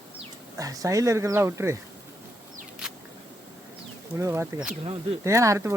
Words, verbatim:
சைடில் இருக்கிறதெல்லாம் விட்டுரு. உழுவ பார்த்துக்க. இதெல்லாம் வந்து தேனை அறுத்து